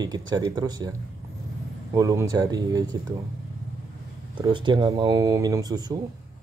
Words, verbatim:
gigit jari terus ya, volume jari kayak gitu. Terus dia nggak mau minum susu,